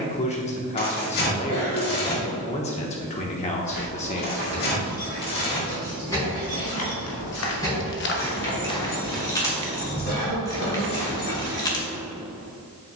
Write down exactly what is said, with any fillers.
quotients of copies and layers, or coincidence between accounts of the same incident.